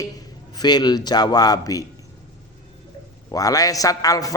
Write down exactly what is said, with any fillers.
fil jawabi. Walaysat alfa